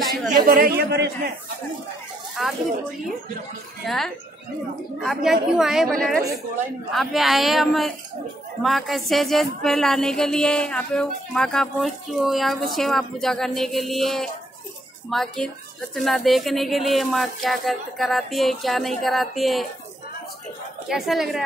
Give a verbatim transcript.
ये बड़े ये बड़े इसमें आप भी बोलिए क्या आप यहाँ क्यों आए बनारस? आप आए हम माँ का सेजेस पे लाने के लिए, यहाँ पे माँ का पोस्ट हो, यहाँ पे सेवा पूजा करने के लिए, माँ की रचना देखने के लिए, माँ क्या कर, कराती है क्या नहीं कराती है। कैसा लग रहा है?